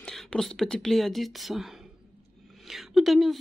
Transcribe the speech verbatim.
Просто потеплее одеться. Ну, до минус